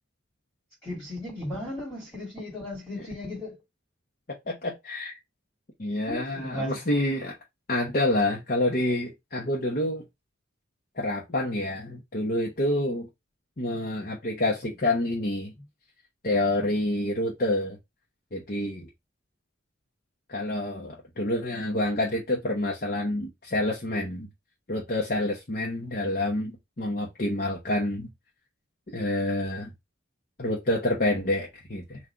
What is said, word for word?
Skripsinya gimana Mas, skripsinya, hitungan skripsinya gitu? Iya, Mas, pasti ada lah. Kalau di aku dulu terapan ya, dulu itu mengaplikasikan ini teori rute. Jadi kalau dulu yang aku angkat itu permasalahan salesman, rute salesman dalam mengoptimalkan eh, rute terpendek gitu.